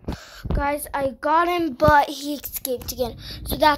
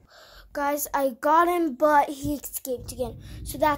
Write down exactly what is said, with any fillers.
Guys, I got him, but he escaped again. So that's